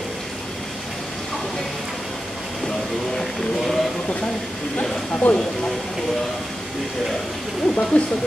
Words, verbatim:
Oh, bagus.